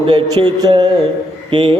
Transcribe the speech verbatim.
Udacchete ke